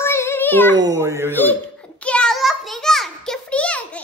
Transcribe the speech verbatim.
Oi, oi, oi.